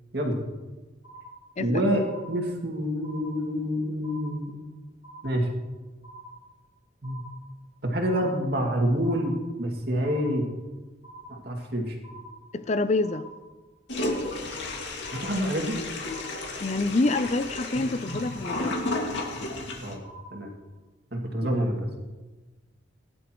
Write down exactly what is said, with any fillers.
يلا. اسأل. واقف. ماشي. طب حاجة لها أربع رجول بس يا عيني ما بتعرفش تمشي. الترابيزة. بتعرف الحاجات دي؟ يعني دي ألغاز حرفيا انت بتاخدها في المدرسة. اه تمام. أنا كنت بزوغ من المدرسة.